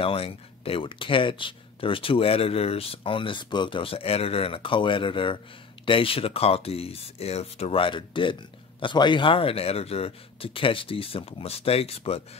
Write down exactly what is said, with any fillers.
they would catch. There was two editors on this book. There was an editor and a co-editor. They should have caught these if the writer didn't. That's why you hire an editor to catch these simple mistakes, but